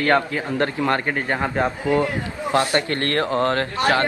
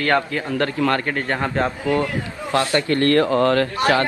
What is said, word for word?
ये आपके अंदर की मार्केट है जहाँ पे आपको फाता के लिए और चार